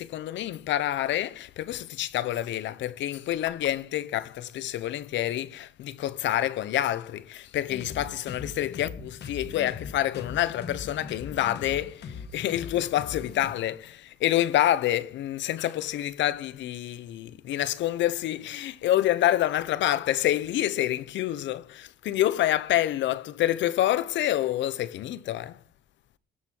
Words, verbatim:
secondo me imparare, per questo ti citavo la vela, perché in quell'ambiente capita spesso e volentieri di cozzare con gli altri, perché gli spazi sono ristretti, angusti, e tu hai a che fare con un'altra persona che invade il tuo spazio vitale, e lo invade mh, senza possibilità di, di, di nascondersi e, o di andare da un'altra parte, sei lì e sei rinchiuso, quindi o fai appello a tutte le tue forze o sei finito, eh.